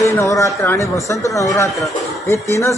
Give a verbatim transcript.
नवरात्र आणि वसंत नवरात्र हे तीनच